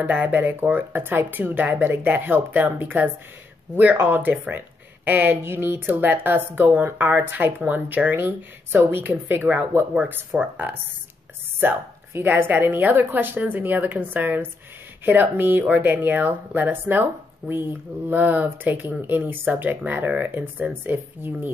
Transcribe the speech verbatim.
diabetic or a type two diabetic that help them, because we're all different. And you need to let us go on our type one journey so we can figure out what works for us. So if you guys got any other questions, any other concerns, hit up me or Danielle. Let us know. We love taking any subject matter instance if you need